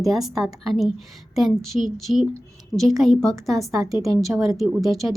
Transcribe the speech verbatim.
असतात आणि त्यांची जी जे काही भक्त असतात ते त्यांच्यावरती उद्याच्या